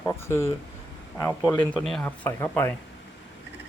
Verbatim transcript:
ก็คือเอาตัวเลนส์ตัวนี้ครับใส่เข้าไป